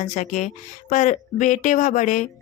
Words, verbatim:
सके, पर बेटे व बड़े